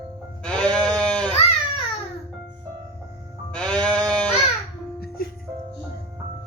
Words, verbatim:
(no speech)